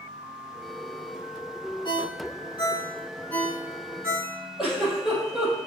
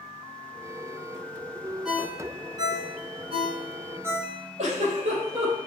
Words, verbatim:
(no speech)